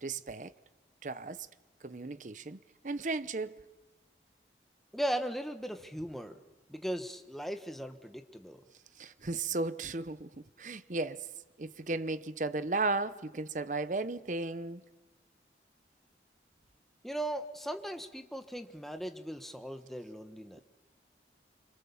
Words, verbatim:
respect, trust, communication, and friendship. Yeah, and a little bit of humor because life is unpredictable. So true. Yes, if you can make each other laugh, you can survive anything. You know, sometimes people think marriage will solve their loneliness.